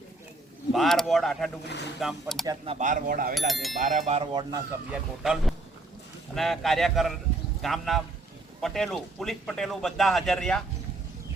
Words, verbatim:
બાર ward Aatha ડુંગરી ગ્રામ પંચાયતના બાર ward આવેલા છે. બારે બાર વોર્ડના સભ્ય ટોટલ અને કાર્યકર ગામના પટેલો પોલીસ પટેલો બધા હાજર રહ્યા.